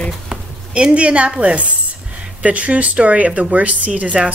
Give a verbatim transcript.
Indianapolis, the true story of the worst sea disaster